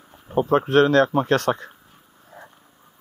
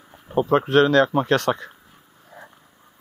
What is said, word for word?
Toprak üzerinde yakmak yasak.